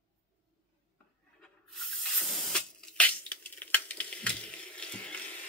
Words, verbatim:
(no speech)